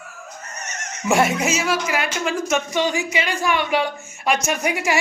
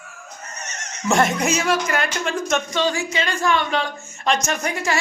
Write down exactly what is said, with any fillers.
ਮੈਂ ਕਹੀਏ ਮੈਂ ਕਰੰਟ ਮੈਨੂੰ ਦੱਸੋ ਸੀ ਕਿਹੜੇ ਹਿਸਾਬ ਨਾਲ ਅਛਰ ਸਿੰਘ ਕਹੇ